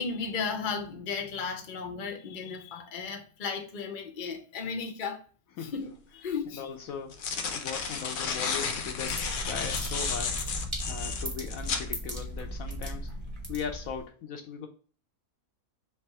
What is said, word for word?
with a hug that lasts longer than a, fa- a flight to Amer- America. and also Bo- and also Bollywood projects try so hard uh, to be unpredictable that sometimes we are shocked just because